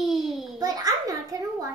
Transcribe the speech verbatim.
But I'm not gonna watch